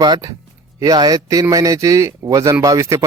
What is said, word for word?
पाठ ही आहे तीन महिन्याची, वजन बावीस ते